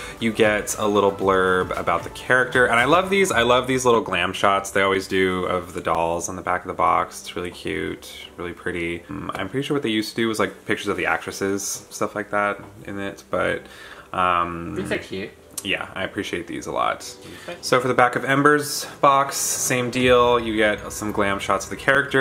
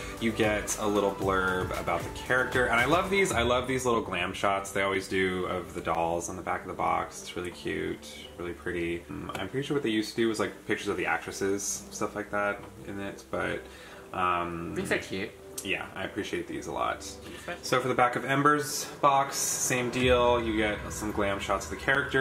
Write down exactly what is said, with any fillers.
You get a little blurb about the character, and I love these. I love these little glam shots they always do of the dolls on the back of the box. It's really cute, really pretty. I'm pretty sure what they used to do was like pictures of the actresses, stuff like that in it, but um, these are cute. Yeah, I appreciate these a lot. So for the back of Ember's box, same deal. You get some glam shots of the character.